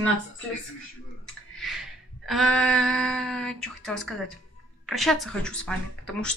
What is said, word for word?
семнадцать плюс. А, что хотела сказать? Прощаться хочу с вами, потому что